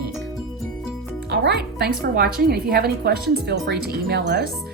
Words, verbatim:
All right, thanks for watching. And if you have any questions, feel free to email us